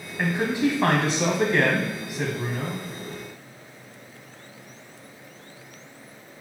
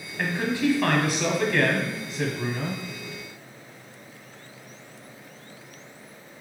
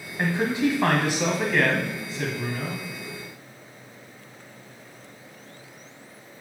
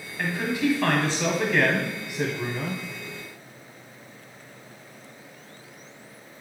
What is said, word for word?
And couldn't he find herself again? Said Bruno.